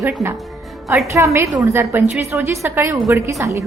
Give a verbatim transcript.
घटना अठरा मे दोन हजार पंचवीस रोजी सकाळी उघडकीस आली.